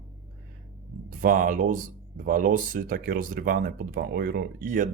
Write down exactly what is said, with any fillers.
Dwa, los, dwa losy takie rozrywane po dwa euro i jedna